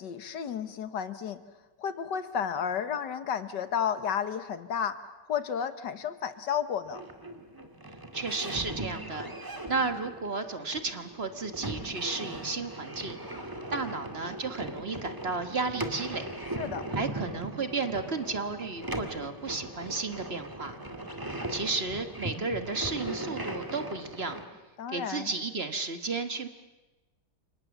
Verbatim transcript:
己适应新环境，会不会反而让人感觉到压力很大，或者产生反效果呢？确实是这样的。那如果总是强迫自己去适应新环境，大脑呢就很容易感到压力积累，是的，还可能会变得更焦虑或者不喜欢新的变化。其实每个人的适应速度都不一样，给自己一点时间去